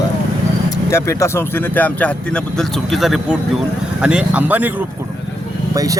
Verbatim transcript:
त्या पेटा संस्थेने त्या आमच्या हत्तींबद्दल चुकीचा रिपोर्ट देऊन आणि अंबानी ग्रुपकडून पैसे